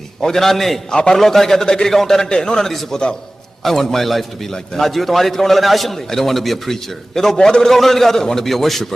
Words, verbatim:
ఒక దినాన్ని ఆ పరలోకానికి ఎంత దగ్గరగా ఉంటానంటే నువ్వు నన్ను తీసిపోతావు. I want my life to be like that. నా జీవితం ఆ రీతిగా ఉండాలని ఆశ ఉంది. I don't want to be a preacher. ఏదో బోధకుడిగా ఉండాలని కాదు. I want to be a worshiper.